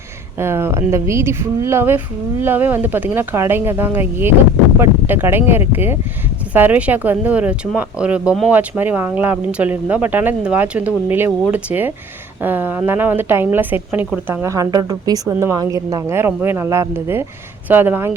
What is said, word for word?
அந்த வீதி ஃபுல்லாகவே ஃபுல்லாகவே வந்து பார்த்திங்கன்னா கடைங்க தாங்க, ஏகப்பட்ட கடைங்க இருக்குது. சர்வேஷாவுக்கு வந்து ஒரு சும்மா ஒரு பொம்மை வாட்ச் மாதிரி வாங்கலாம் அப்படின்னு சொல்லியிருந்தோம். பட் ஆனால் இந்த வாட்ச் வந்து உண்மையிலே ஓடிச்சு. அந்த அண்ணா வந்து டைம்லாம் செட் பண்ணி கொடுத்தாங்க. ஹண்ட்ரட் ருபீஸ்க்கு வந்து வாங்கியிருந்தாங்க. ரொம்பவே நல்லா இருந்தது. ஸோ அதை வாங்கி